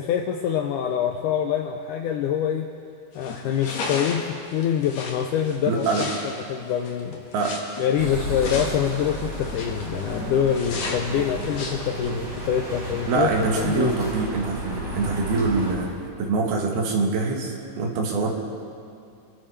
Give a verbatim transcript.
خايف مثلا لما لو ارفعه اونلاين او حاجه اللي هو ايه احنا مش طايقين في التولينج فاحنا هنصير الدم هتبقى غريبه شويه لو اصلا اديله فوق تفعيل يعني اديله التطبيق او كل فوق تفعيل لا انت مش هتديله التطبيق انت هتديله الموقع ذات نفسه متجهز وانت مصور